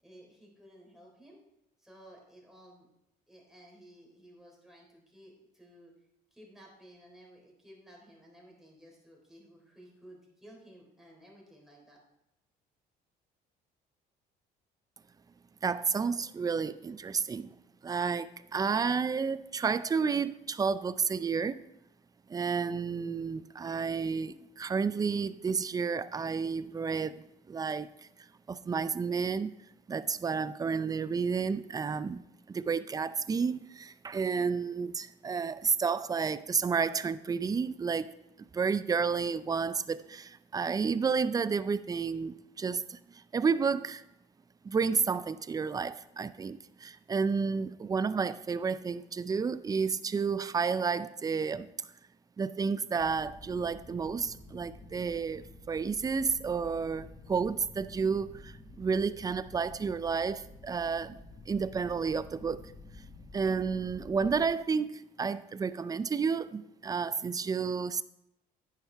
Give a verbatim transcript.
uh, he couldn't help him. So it all, and uh, he he was trying to keep to kidnapping and every kidnap him and everything, just to he he could kill him and everything like that. That sounds really interesting. Like, I try to read twelve books a year, and I currently this year I read like Of Mice and Men. That's what I'm currently reading. Um, The Great Gatsby, and uh, stuff like The Summer I Turned Pretty, like very girly ones. But I believe that everything, just every book brings something to your life, I think. And one of my favorite things to do is to highlight the the things that you like the most, like the phrases or quotes that you really can apply to your life, uh, independently of the book. And one that I think I recommend to you, uh, since you